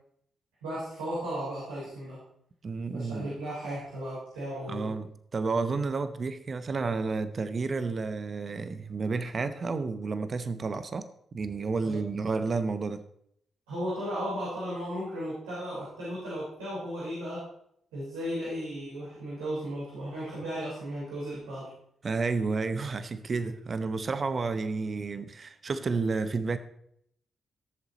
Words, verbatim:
بس فهو طلع بقى تايسون ده، عشان م- يبلع حياتها بقى بتاعه. اه طب هو اظن دوت بيحكي مثلا على تغيير ال- ما بين حياتها ولما تايسون طلع صح يعني هو اللي غير لها الموضوع ده. هو طلع اه بقى، طلع ان هو مجرم وبتاع بقى وقتل وتلة وبتاع، وهو ايه بقى، ازاي يلاقي واحد متجوز مراته بقى، وهي مخبية عليه اصلا انها اتجوزت بعده. ايوه ايوه عشان كده انا بصراحه هو يعني شفت الفيدباك